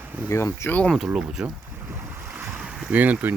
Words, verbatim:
여기 한번 쭉 한번 둘러보죠. 여기는 또